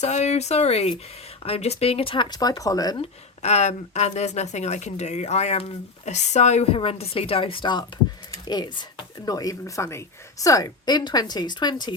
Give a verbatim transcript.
so sorry. I'm just being attacked by pollen, um, and there's nothing I can do. I am so horrendously dosed up. It's not even funny. So, in twenties, twenty